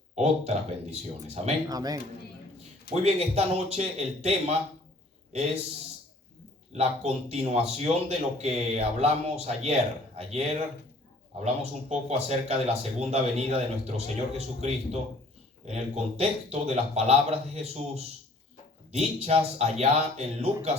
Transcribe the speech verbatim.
otras bendiciones. Amén. Amén. Muy bien, esta noche el tema es la continuación de lo que hablamos ayer. Ayer hablamos un poco acerca de la segunda venida de nuestro Señor Jesucristo en el contexto de las palabras de Jesús dichas allá en Lucas